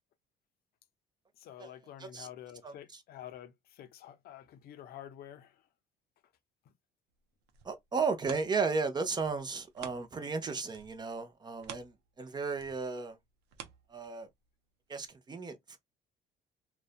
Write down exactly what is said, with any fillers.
So, That like learning how that's to fix sounds how to fix ha uh, computer hardware. Oh, oh, okay, yeah, yeah, that sounds um pretty interesting. You know, um, and and very uh uh I guess convenient